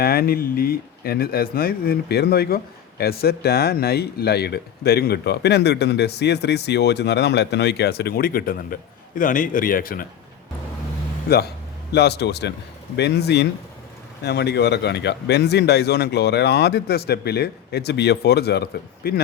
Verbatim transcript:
ടാനില്ലി ഇതിന് പേരെന്താ വായിക്കോ എസ് എ ടാനൈ ലൈഡ് ഇതായിരിക്കും കിട്ടുക. പിന്നെ എന്ത് കിട്ടുന്നുണ്ട് C S three C O H എന്ന് പറയുന്നത് നമ്മൾ എത്തനോയിക് ആസിഡും കൂടി കിട്ടുന്നുണ്ട്. ഇതാണ് ഈ റിയാക്ഷന്. ഇതാ ലാസ്റ്റ് ക്വസ്റ്റ്യൻ. ബെൻസീൻ ഞാൻ വേണ്ടി വേറെ കാണിക്കാം. ബെൻസീൻ ഡൈസോണിയം ക്ലോറൈഡ് ആദ്യത്തെ സ്റ്റെപ്പിൽ എച്ച് ബി എഫ് ഫോർ ചേർത്ത്, പിന്നെ